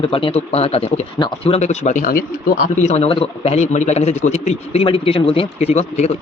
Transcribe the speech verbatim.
पढ़ते हैं तो करते हैं। ओके नाउ थ्योरम पे कुछ बढ़ते हैं आगे। तो आप लोग को ये समझना होगा, देखो पहले मल्टीप्लाई करने से जिसको बोलते हैं प्री प्री मल्टीप्लिकेशन बोलते हैं किसी को, ठीक है। तो